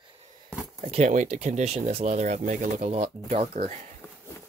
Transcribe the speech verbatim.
I can't wait to condition this leather up, make it look a lot darker.